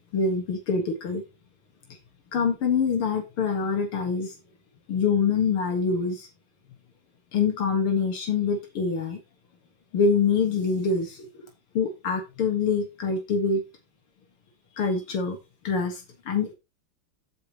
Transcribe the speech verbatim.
will be critical. Companies that prioritize human values in combination with A I will need leaders who actively cultivate culture, trust, and